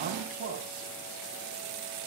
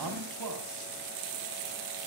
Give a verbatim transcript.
Plus.